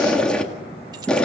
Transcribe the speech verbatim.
(no speech)